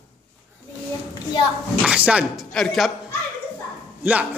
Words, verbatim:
يا أحسنت. اركب. لا